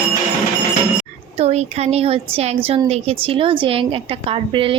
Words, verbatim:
তো এখানে হচ্ছে একজন দেখেছিল যে একটা কাঠবিড়ালি